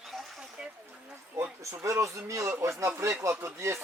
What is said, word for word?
От, щоб ви розуміли, ось, наприклад, тут є